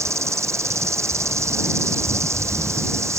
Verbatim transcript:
(no speech)